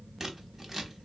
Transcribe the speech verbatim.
(no speech)